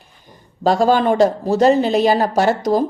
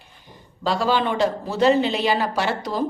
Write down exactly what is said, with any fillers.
பகவானோட முதல் நிலையான பரத்துவம்